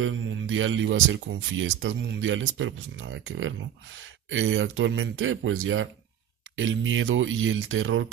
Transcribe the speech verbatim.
mundial iba a ser con fiestas mundiales, pero pues nada que ver, ¿no? Eh, actualmente pues ya el miedo y el terror